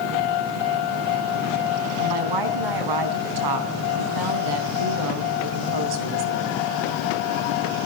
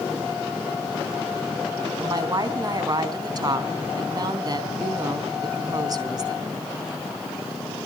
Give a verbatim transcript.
My wife and I arrived at the top and found that Hugo, the composer, was there.